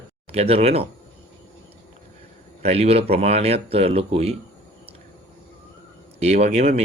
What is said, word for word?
ගැදර වෙනවා. රැලි වල ප්‍රමාණයත් ලොකුයි. ඒ වගේම